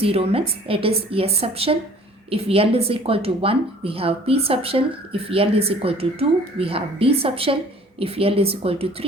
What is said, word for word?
zero means it is S subshell. If L is equal to one, we have P subshell. If L is equal to two, we have D subshell. If L is equal to three,